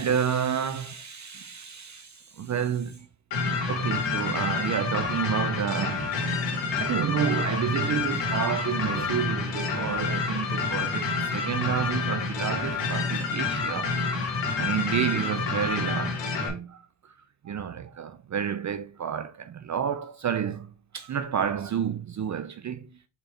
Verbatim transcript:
Uh, well, okay, so uh, yeah, talking about uh, I don't know. I visited this park in Mysuru. It was, I think it was the second largest or the largest park in Asia. And indeed, it was very large, like you know, like a very big park and a lot. Sorry, not park, zoo, zoo actually.